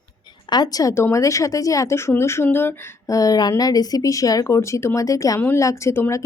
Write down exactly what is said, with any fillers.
আচ্ছা, তোমাদের সাথে যে এত সুন্দর সুন্দর রান্নার রেসিপি শেয়ার করছি, তোমাদের কেমন লাগছে তোমরা